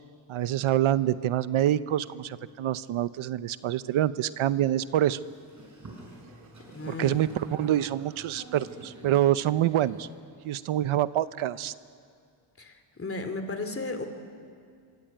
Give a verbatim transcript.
a veces hablan de temas médicos, cómo se afectan los astronautas en el espacio exterior, entonces cambian, es por eso, porque es muy profundo y son muchos expertos, pero son muy buenos. Houston, we have a podcast. Me, me parece